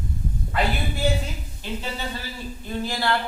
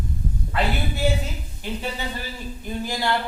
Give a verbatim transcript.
I U P A C, International Union of